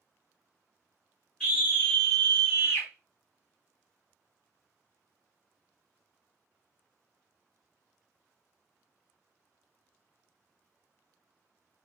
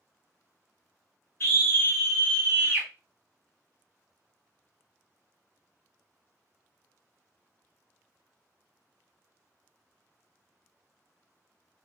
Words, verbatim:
(no speech)